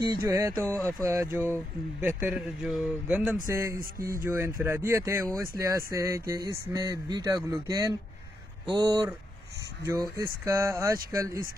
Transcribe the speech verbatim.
की जो है तो जो बेहतर जो गंदम से इसकी जो इनफरादियत है वो इस लिहाज से है कि इसमें बीटा ग्लूकेन और जो इसका आजकल इस